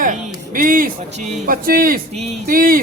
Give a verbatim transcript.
बीस, पच्चीस, तीस,